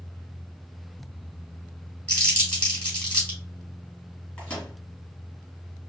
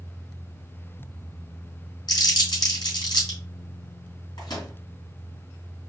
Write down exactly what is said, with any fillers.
(no speech)